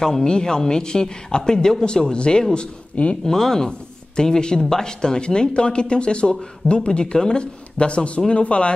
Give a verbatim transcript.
Xiaomi realmente aprendeu com seus erros e, mano, tem investido bastante, né? Então aqui tem um sensor duplo de câmeras da Samsung, não vou falar